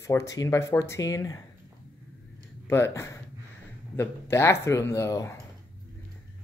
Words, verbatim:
fourteen by fourteen. But the bathroom though,